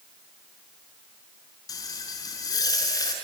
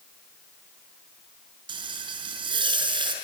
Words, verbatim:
(no speech)